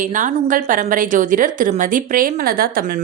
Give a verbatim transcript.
நான் உங்கள் பரம்பரை ஜோதிடர் திருமதி பிரேமலதா தமிழ்.